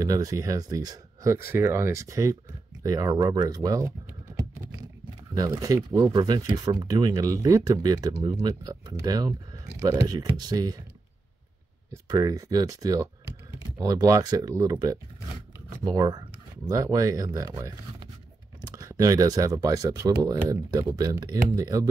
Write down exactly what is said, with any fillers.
You notice he has these hooks here on his cape. They are rubber as well. Now the cape will prevent you from doing a little bit of movement up and down, but as you can see, it's pretty good still. Only blocks it a little bit more from that way and that way. Now he does have a bicep swivel and double bend in the elbow.